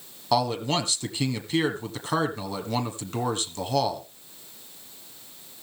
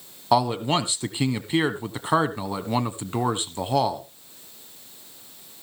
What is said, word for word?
All at once the king appeared with the cardinal at one of the doors of the hall.